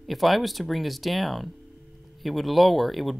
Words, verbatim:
if I was to bring this down, it would lower, it would